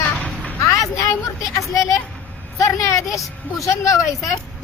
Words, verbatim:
आज न्यायमूर्ती असलेले सरन्यायाधीश भूषण गवई साहेब